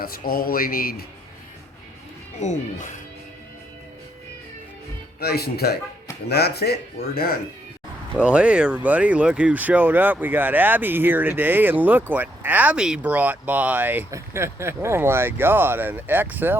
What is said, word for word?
That's all they need. Ooh. Nice and tight. And that's it. We're done. Well, hey everybody, look who showed up. We got Abby here today, and look what Abby brought by. Oh my God, an X L.